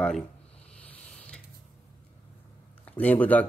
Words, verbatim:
Lembro da